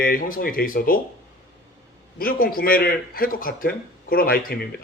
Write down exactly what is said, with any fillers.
형성이 돼 있어도 무조건 구매를 할 것 같은 그런 아이템입니다.